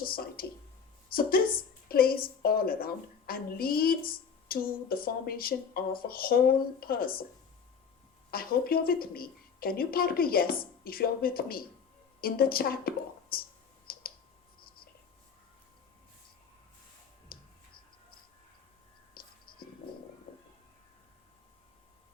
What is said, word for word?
society. So this plays all around and leads to the formation of a whole person. I hope you're with me. Can you park a yes if you're with me in the chat box?